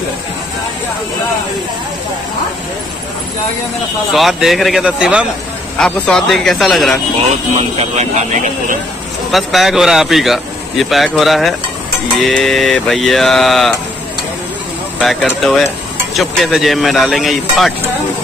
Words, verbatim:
स्वाद देख रहे क्या था शिवम, आपको स्वाद देख कैसा लग रहा है? बहुत मन कर रहा है खाने का तुरंत। बस पैक हो रहा है आप ही का, ये पैक हो रहा है। ये भैया पैक करते हुए चुपके से जेब में डालेंगे ये फट।